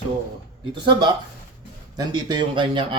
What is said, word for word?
So, dito sa back, nandito yung kanyang